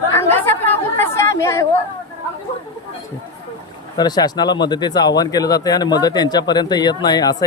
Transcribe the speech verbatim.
तर शासनाला मदतीचं आवाहन केलं जाते आणि मदत यांच्यापर्यंत येत नाही असं